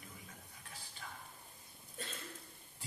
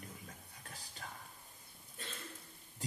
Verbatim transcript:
nulla accasta.